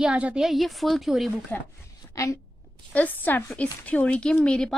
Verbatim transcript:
ये आ जाती है। ये फुल थ्योरी बुक है एंड इस चैप्टर इस थ्योरी की मेरे पास